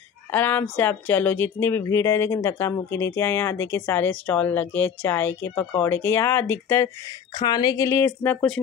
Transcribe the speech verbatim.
आराम से आप चलो, जितनी भी भीड़ है लेकिन धक्का मुक्की नहीं थी। यहाँ देखिए सारे स्टॉल लगे चाय के, पकौड़े के। यहाँ अधिकतर खाने के लिए इतना कुछ